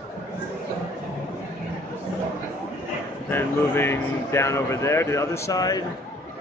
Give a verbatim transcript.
Then moving down over there to the other side.